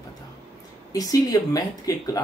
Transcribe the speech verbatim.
पता। इसीलिए मैथ के क्लास